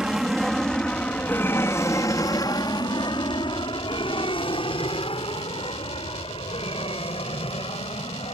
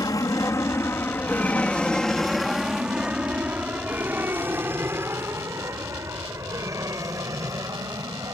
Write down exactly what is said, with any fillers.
(no speech)